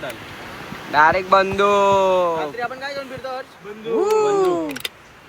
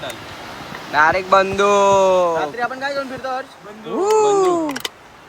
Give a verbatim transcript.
Direct बंदूक. आपण काय घेऊन फिरतो? बंदूक.